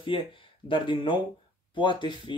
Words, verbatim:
fie, dar din nou poate fi